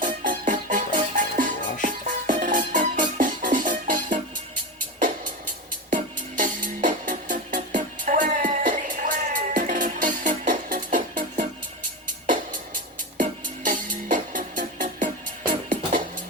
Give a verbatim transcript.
(no speech)